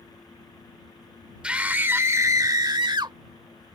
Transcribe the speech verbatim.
(no speech)